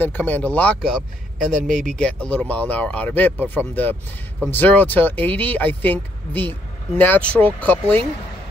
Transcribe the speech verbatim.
then command a lockup, and then maybe get a little mile an hour out of it. But from the from zero to eighty, I think the natural coupling